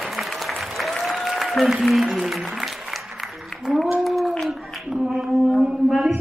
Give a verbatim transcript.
Terus ini. Oh, hmm, Bali